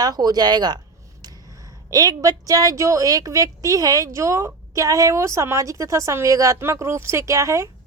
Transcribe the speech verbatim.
हो जाएगा। एक बच्चा है जो एक व्यक्ति है जो क्या है, वो सामाजिक तथा संवेगात्मक रूप से क्या है,